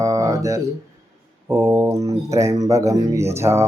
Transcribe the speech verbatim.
ओम त्र्यंबकं यजा